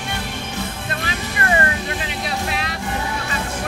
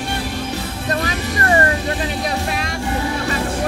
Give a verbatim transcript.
So I'm sure you're going to go fast.